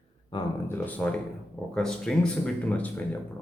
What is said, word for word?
ఇందులో సారీ ఒక strings bit మర్చిపోయింది చెప్పడం.